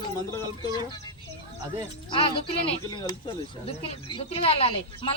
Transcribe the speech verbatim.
మందులు కలుపుతావు కదా అదే దుక్కిలిని కలుపుతాలి దుక్కిలి వెళ్ళాలి.